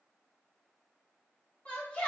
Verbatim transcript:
(no speech)